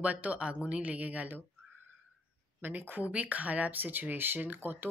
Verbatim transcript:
বা তো আগুনই লেগে গেল। মানে খুবই খারাপ সিচুয়েশন। কত